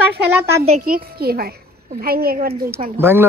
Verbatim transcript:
একবার ফেলা তার দেখি কি হয় ভাঙে একবার দুই ফাল ভাঙলো